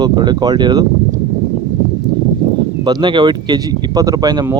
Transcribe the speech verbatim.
ಒಳ್ಳೆ ಕ್ವಾಲಿಟಿ ಇರೋದು. ಬದನೆಕಾಯಿ ವೈಟ್ ಕೆ ಜಿ ಇಪ್ಪತ್ತು ರೂಪಾಯಿಂದ ಮೂವತ್ತು